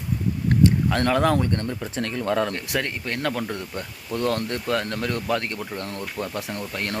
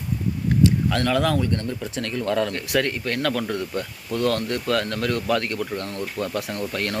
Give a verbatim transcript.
அதனால தான் அவங்களுக்கு இந்த மாதிரி பிரச்சனைகள் வர ஆரம்பிக்கும். சரி, இப்போ என்ன பண்ணுறது? இப்போ பொதுவாக வந்து இப்போ இந்த மாதிரி பாதிக்கப்பட்டிருக்காங்க ஒரு பசங்க, ஒரு பையனோ